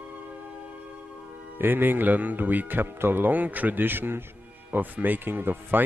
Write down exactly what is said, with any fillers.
In England we kept a long tradition of making the final